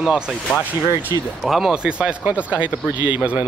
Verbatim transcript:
Nossa aí, eu acho invertida. Ô Ramon, vocês fazem quantas carretas por dia aí, mais ou menos?